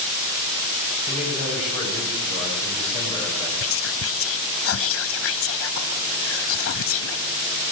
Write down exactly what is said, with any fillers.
We need another short vision for us in December, I bet.